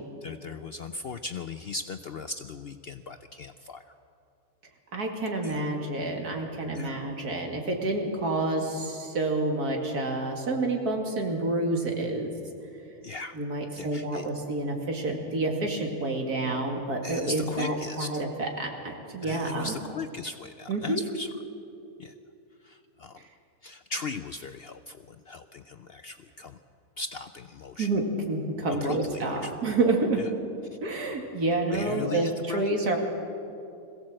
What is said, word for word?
There, there was unfortunately, he spent the rest of the weekend by the campfire. I can imagine, I can Yeah. imagine. If it didn't cause so much, uh, so many bumps and bruises, Yeah. you might Yeah. say that It, was the inefficient the efficient way down, but there it was the is that side quickest. effect. It, it was Yeah. the quickest way down, that's for Mhm. certain. Yeah. Um, Tree was very helpful in helping him actually come stopping motion. Can come to a Abruptly, stop. actually. Yeah. Yeah, no, Barely hit the the brake. trees are